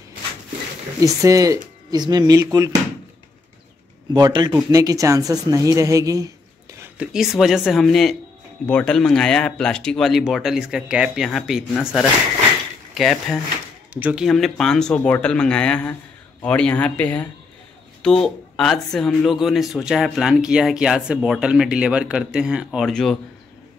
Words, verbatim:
इससे इसमें बिल्कुल बॉटल टूटने की चांसेस नहीं रहेगी। तो इस वजह से हमने बॉटल मंगाया है, प्लास्टिक वाली बॉटल। इसका कैप यहाँ पे इतना सारा कैप है, जो कि हमने पाँच सौ बॉटल मंगाया है और यहाँ पे है। तो आज से हम लोगों ने सोचा है, प्लान किया है कि आज से बॉटल में डिलीवर करते हैं और जो